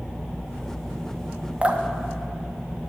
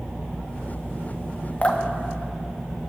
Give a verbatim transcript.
(no speech)